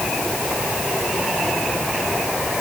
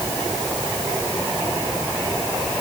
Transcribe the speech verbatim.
(no speech)